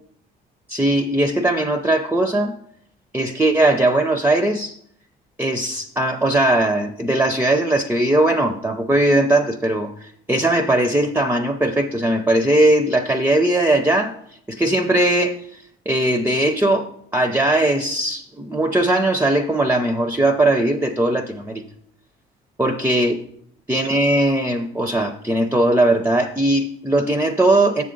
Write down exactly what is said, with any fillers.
Sí, y es que también otra cosa es que allá Buenos Aires es, ah, o sea, de las ciudades en las que he vivido, bueno, tampoco he vivido en tantas, pero esa me parece el tamaño perfecto, o sea, me parece la calidad de vida de allá, es que siempre, eh, de hecho, allá es, muchos años sale como la mejor ciudad para vivir de toda Latinoamérica porque tiene, o sea, tiene todo, la verdad, y lo tiene todo en